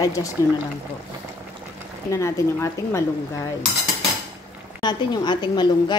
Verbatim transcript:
adjust nyo na lang po. Tingnan natin yung ating malunggay. Natin yung ating malunggay.